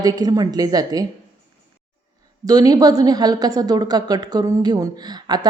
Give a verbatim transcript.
देखील म्हटले जाते. दोन्ही बाजूने हलकासा दोडका कट करून घेऊन आता